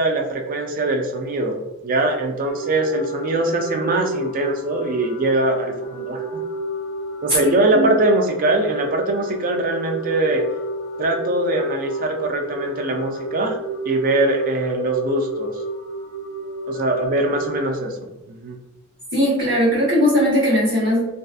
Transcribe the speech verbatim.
la frecuencia del sonido, ¿ya? Entonces el sonido se hace más intenso y llega al fondo. No sé, yo en la parte musical, en la parte musical realmente trato de analizar correctamente la música y ver eh, los gustos, o sea, ver más o menos eso. Ujú. Sí, claro, creo que justamente que mencionas